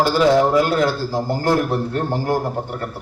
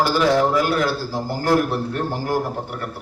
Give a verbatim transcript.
ಮಾಡಿದ್ರೆ ಅವರೆಲ್ಲರೂ ಹೇಳ್ತಿದ್ರು ನಾವು ಮಂಗಳೂರಿಗೆ ಬಂದಿದ್ವಿ, ಮಂಗಳೂರಿನ ಪತ್ರಕರ್ತರು